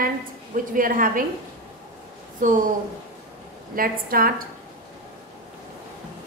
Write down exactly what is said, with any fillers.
and which we are having. So let's start.